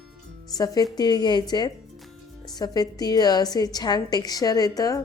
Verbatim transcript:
सफेद तीळ घ्यायचे आहेत. सफेद तीळ असे छान टेक्स्चर येतं